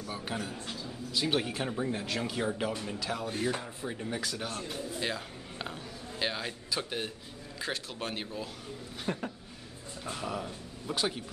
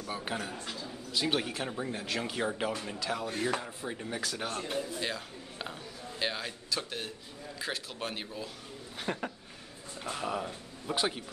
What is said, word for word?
about kind of, seems like you kind of bring that junkyard dog mentality. You're not afraid to mix it up. Yeah, um, yeah. I took the Chris Clubundy role. uh, looks like you.